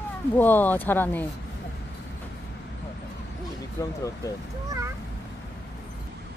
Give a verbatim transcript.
우와, 잘하네. 미끄럼틀 어때?